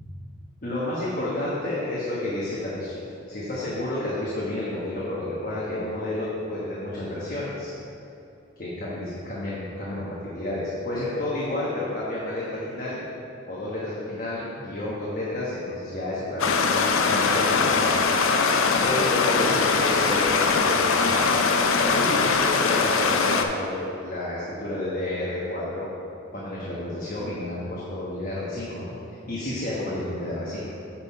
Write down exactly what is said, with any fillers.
Lo más importante es lo que dice el aviso. Si estás seguro que has visto bien el modelo, porque recuerda que el modelo puede tener muchas versiones que cambies- cambian, cambian compatibilidades. Puede ser todo igual, pero cambia una letra al final, o dos letras al final, guión, dos letras, entonces ya es otra cosa. La escritura de D R M cuatro cuando han hecho la actualización y han puesto llegar a cinco, ¿no? Y sí se ha compatible con el R cinco.